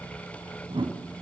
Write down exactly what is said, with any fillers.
(no speech)